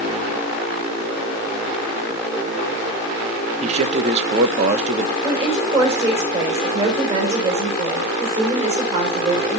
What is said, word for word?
He shifted his forepaws to the... When intercourse takes place with no preventative disinfluence, the semen is deposited in